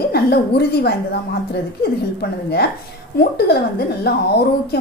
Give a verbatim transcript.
நல்ல உறுதி வாய்ந்ததா மாத்துறதுக்கு இது ஹெல்ப் பண்ணுதுங்க. மூட்டுகளை வந்து நல்லா ஆரோக்கியம்